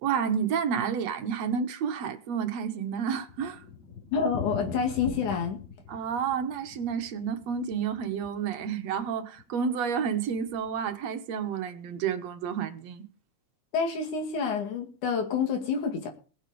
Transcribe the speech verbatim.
哇，你在哪里啊？你还能出海这么开心的？呃，我在新西兰。哦，那是那是，那风景又很优美，然后工作又很轻松，哇，太羡慕了你们这个工作环境。但是新西兰的工作机会比较